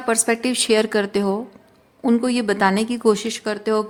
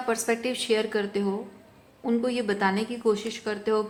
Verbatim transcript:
perspective share करते हो, उनको ये बताने की कोशिश करते हो